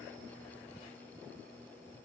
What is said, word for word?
(no speech)